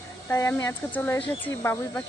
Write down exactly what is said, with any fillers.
তাই আমি আজকে চলে এসেছি বাবুই পাখি